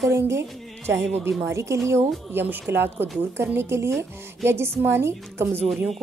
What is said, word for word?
करेंगे, चाहे वो बीमारी के लिए हो या मुश्किलात को दूर करने के लिए या जिस्मानी कमजोरियों को